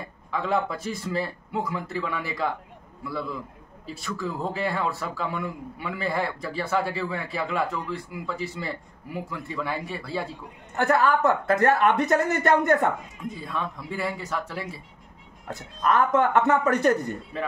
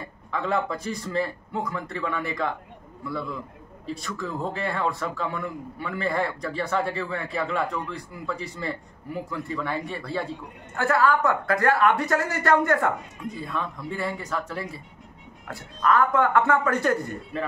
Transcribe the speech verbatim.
अगला पच्चीस में मुख्यमंत्री बनाने का मतलब इच्छुक हो गए हैं और सबका मन मन में है, जिज्ञासा जगे हुए हैं कि अगला चौबीस पच्चीस में मुख्यमंत्री बनाएंगे भैया जी को। अच्छा, आप कटियार आप भी चलेंगे क्या उनके साथ? जी हाँ, हम भी रहेंगे, साथ चलेंगे। अच्छा, आप अपना परिचय दीजिए। मेरा